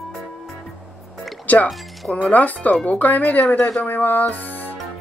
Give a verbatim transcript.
じゃあこのラストごかいめでやめたいと思います。